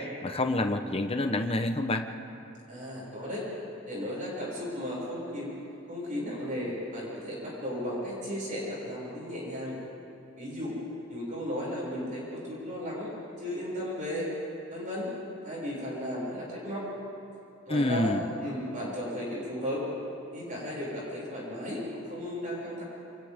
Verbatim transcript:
mà không làm mọi chuyện trở nên nặng nề hơn không bạn? À, có đấy. Để nói ra cảm xúc mà không khí không khí nặng nề, bạn có thể bắt đầu bằng cách chia sẻ thật lòng nhưng nhẹ nhàng. Ví dụ, dùng câu nói là mình thấy có chút lo lắng, chưa yên tâm về, vân vân, thay vì phàn nàn hay là trách móc. Ngoài ra, Ừm, ừm, bạn chọn thời điểm phù hợp khi cả hai đều cảm thấy thoải mái mà không đang căng thẳng.